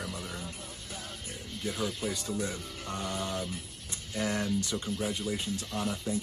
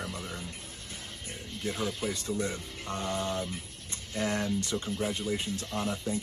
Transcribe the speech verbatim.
grandmother and get her a place to live. Um, and so congratulations, Anna. Thank